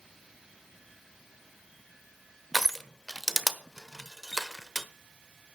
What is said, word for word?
(no speech)